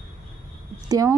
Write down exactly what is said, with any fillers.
তেওঁ